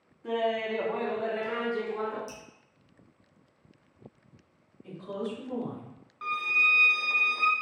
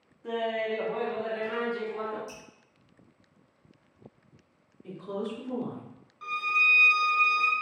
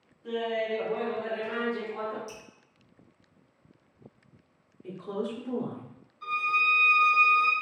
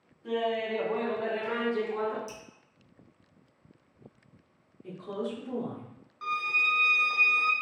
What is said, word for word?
The juego de revancha en cuatro. It closed with a line.